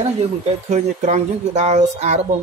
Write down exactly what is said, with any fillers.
nó như một cái khơi như con chứ cứ đau à đó bông